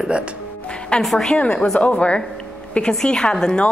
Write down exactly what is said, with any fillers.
that. And for him, it was over because he had the knowledge.